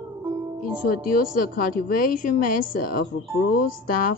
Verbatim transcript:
Introduce the cultivation method of brood stuff